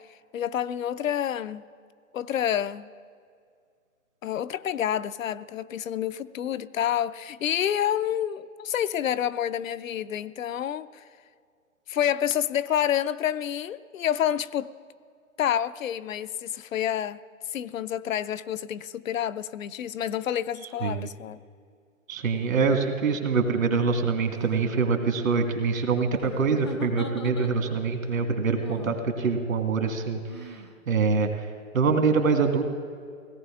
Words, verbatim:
Eu já tava em outra, outra, ah, outra pegada, sabe? Tava pensando no meu futuro e tal. E eu não, não sei se ele era o amor da minha vida. Então, foi a pessoa se declarando pra mim e eu falando, tipo, tá, ok, mas isso foi há cinco anos atrás. Eu acho que você tem que superar, basicamente isso. Mas não falei com essas palavras, Sim. claro. Sim, é, eu sinto isso no meu primeiro relacionamento também. Foi uma pessoa que me ensinou muita coisa. Foi meu primeiro relacionamento, né? O primeiro contato que eu tive com amor, assim, é, de uma maneira mais adulta.